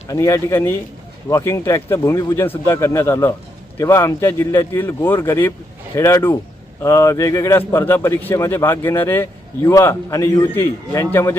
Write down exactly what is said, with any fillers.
आणि या ठिकाणी वॉकिंग ट्रॅकचं भूमिपूजनसुद्धा करण्यात आलं। तेव्हा आमच्या जिल्ह्यातील गोरगरीब खेळाडू, वेगवेगळ्या स्पर्धा परीक्षेमध्ये भाग घेणारे युवा आणि युवती यांच्यामध्ये